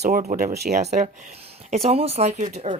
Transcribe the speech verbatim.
sword, whatever she has there. It's almost like you're, or